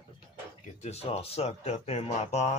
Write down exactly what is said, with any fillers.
Get this all sucked up in my body.